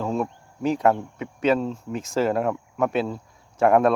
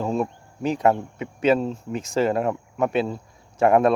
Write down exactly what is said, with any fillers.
ผมก็มีการเปลี่ยนมิกเซอร์นะครับมาเป็นจากอันดา